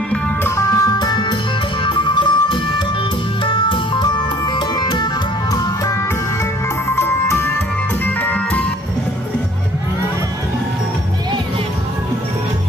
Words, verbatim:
(no speech)